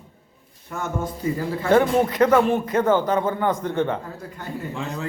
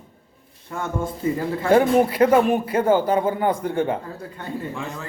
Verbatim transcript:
স্বাদ অস্থির। মুখ খেয়ে দাও, মুখ খেয়ে দাও, তারপরে না অস্থির কইবা। আমি তো খাই নাই।